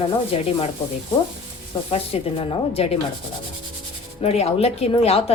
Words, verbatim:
ನಾವು ಜಡಿ ಮಾಡ್ಕೋಬೇಕು. So first ಇದನ್ನು ನಾವು ಜಡಿ ಮಾಡ್ಕೊಳ್ಳೋಣ. ನೋಡಿ ಅವಲಕ್ಕಿನೂ ಯಾವ ಥರ